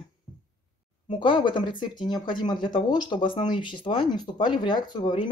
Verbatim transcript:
Мука в этом рецепте необходима для того, чтобы основные вещества не вступали в реакцию во время